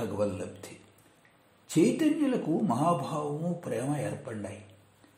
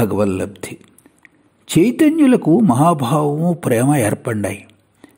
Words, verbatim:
భగవల్లబ్ధి. చైతన్యులకు మహాభావము, ప్రేమ ఏర్పడ్డాయి.